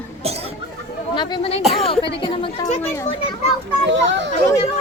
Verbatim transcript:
Hanapin mo na yung tao. Pwede ka na magtawa ngayon.